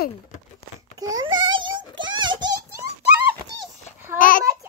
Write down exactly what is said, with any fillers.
Come on, you got it. You got this. How uh, much